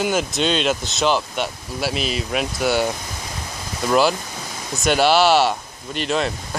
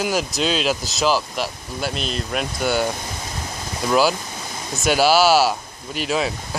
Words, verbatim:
The dude at the shop that let me rent the, the rod, he said, ah, what are you doing?